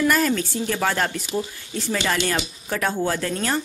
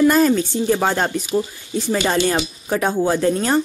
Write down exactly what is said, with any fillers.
करना है। मिक्सिंग के बाद आप इसको इसमें डालें अब कटा हुआ धनिया,